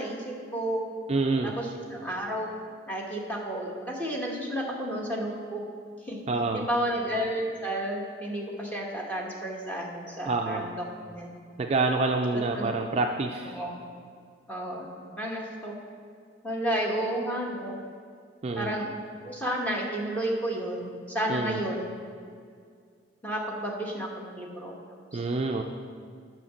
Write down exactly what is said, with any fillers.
naisip ko. Mm. Tapos isang araw nakikita ko kasi nagsusulat ako no'n sa notebook. Oo. Halimbawa nag-aalmusal, hindi ko pa siya ta-transfer sa ano, sa parang Oo. document. Nag-aano ka lang muna, Nagsusulat parang practice. oo. Oo, parang naisip ko, "Hala, eh, oo nga 'no." Mm. Parang kung sana itinuloy ko 'yun, sana Mm. ngayon nakapag-publish na ako ng libro tapos Hmm.